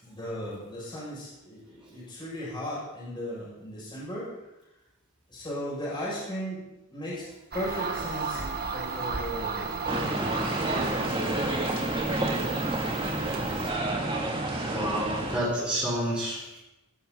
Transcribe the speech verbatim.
the the sun is it's really hot in the in December, so the ice cream makes perfect sense. Like, Wow, that sounds